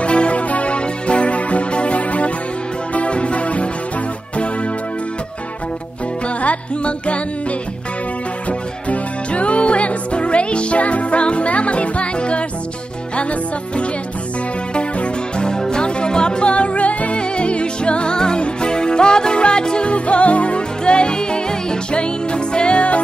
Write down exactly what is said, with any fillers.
Mahatma Gandhi drew inspiration from Emily Pankhurst and the suffragettes. Non-cooperation for the right to vote, they chained themselves